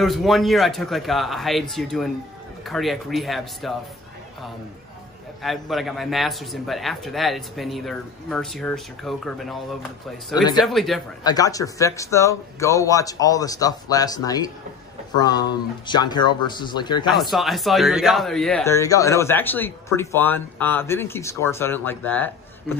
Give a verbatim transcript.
There was one year I took like a, a hiatus year doing cardiac rehab stuff, um, I, what I got my master's in, but after that it's been either Mercyhurst or Coker, been all over the place. So and it's got, definitely different. I got your fix though. Go watch all the stuff last night from John Carroll versus Lake Erie College. I saw, I saw there you were you down go. there, yeah. There you go. Yeah. And it was actually pretty fun. Uh, they didn't keep score, so I didn't like that. But